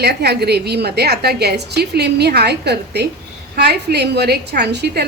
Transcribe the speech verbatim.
ह्या ग्रेव्हीमध्ये आता गॅसची फ्लेम मी हाय करते. हाय फ्लेमवर एक छानशी त्याला